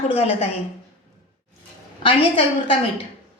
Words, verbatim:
कूट घालत आहे आणि हे चवीपुरता मीठ.